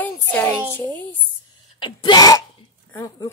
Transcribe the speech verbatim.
Sorry, Chase. I bet. Oh,